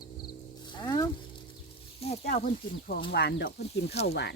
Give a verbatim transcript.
อ้าวแม่เจ้าเพิ่นกินของหวานดอกเพิ่นกินข้าวหวาน